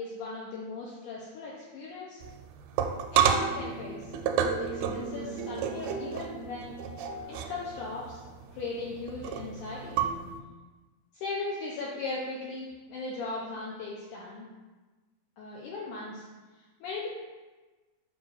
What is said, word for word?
is one of the most stressful experience anyone can face. Expenses continue even when income stops, creating huge anxiety. Savings disappear quickly when the job hunt takes time, uh, even months. Many